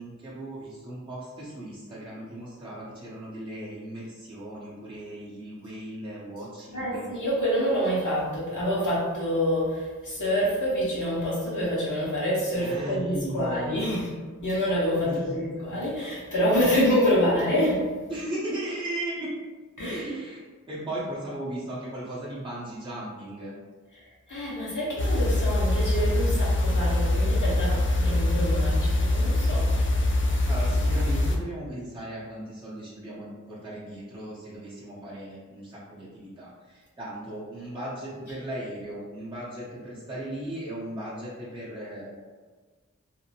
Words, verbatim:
che avevo visto un post su Instagram che mostrava che c'erano delle immersioni oppure il whale watching. Eh sì, io quello non l'ho mai fatto. Avevo fatto surf vicino a un posto dove facevano fare surf con gli squali. Io non l'avevo fatto con gli squali, però potremmo provare. E poi forse avevo visto anche qualcosa di bungee jumping. Eh, ma sai che non lo so, mi piacerebbe un sacco farlo, perché in realtà non provarci, non lo so. Allora, sicuramente dobbiamo pensare a quanti soldi ci dobbiamo portare dietro se dovessimo fare un sacco di attività. Tanto un budget per l'aereo, un budget per stare lì e un budget per,